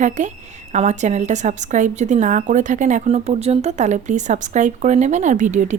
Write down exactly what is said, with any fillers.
থাকে আমার চ্যানেলটা সাবস্ক্রাইব যদি না করে থাকেন এখনো পর্যন্ত তাহলে প্লিজ সাবস্ক্রাইব করে নেবেন আর ভিডিওটি